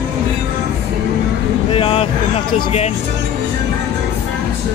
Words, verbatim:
They are the nutters again.